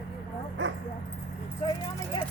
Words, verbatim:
So he only gets